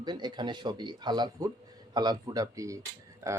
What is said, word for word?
এখানে সবই হালাল ফুড। হালাল ফুড আপনি